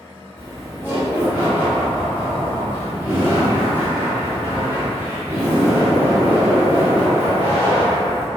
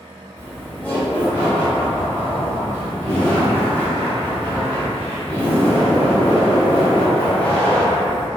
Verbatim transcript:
(no speech)